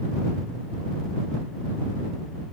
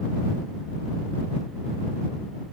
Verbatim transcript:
(no speech)